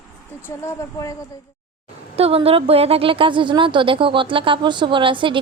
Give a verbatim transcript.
তো চলো আবার পরে কথা। তো বন্ধুরা বইয়া থাকলে কাজ হতো না, তো দেখো কতলা কাপড় চোপড় আছে